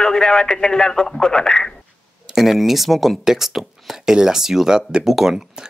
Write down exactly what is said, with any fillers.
lograba tener las dos coronas. En el mismo contexto, en la ciudad de Pucón,